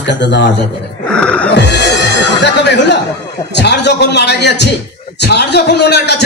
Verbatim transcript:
কাঁদে দাও আশা করে। দেখো বেহুলা, ছাড় যখন মারা গিয়েছে, ছাড় যখন ওনার কাছে